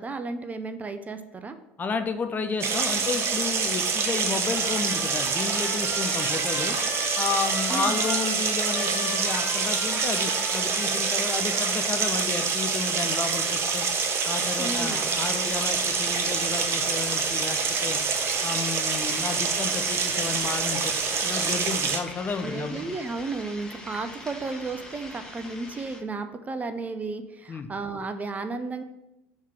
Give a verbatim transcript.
అలాంటివి ఏమైనా ట్రై చేస్తారా? అలాంటివి కూడా ట్రై చేస్తాం. అంటే ఇప్పుడు ఎక్కువగా ఈ మొబైల్ ఫోన్ ఉంది కదా! దీనిలో తీసుకుంటాం ఫోటోలు. ఆహ్, ఆల్బమ్‌లు తీయడం అనేటువంటిది అక్కడ దాకా ఉంటే అది అది తీసిన తర్వాత అదే పెద్ద కథ మళ్ళీ అది తీయటం దాన్ని లోపల పెట్టడం. ఆ తర్వాత ఆ రోజు ఎలా అయిపోతుంది, ఈ రోజు ఎలా చేసేవాడిని లేకపోతే ఆహ్, హ్మ్, నా దిక్కంతా చూపించేవాడిని మా ఆవిడని చెప్పి ఇలా జరిగింది. చాలా కథ ఉంటుంది అప్పుడు. వెళ్ళి అవును. ఇంక పాత ఫోటోలు చూస్తే ఇంక అక్కడి నుంచి జ్ఞాపకాలనేవి హ్మ్. ఆహ్, అవి ఆనందం